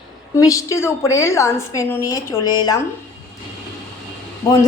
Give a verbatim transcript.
মিষ্টি দুপুরে lunch menu নিয়ে চলে এলাম বন্ধু